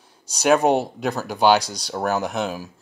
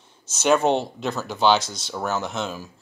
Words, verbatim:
several different devices around the home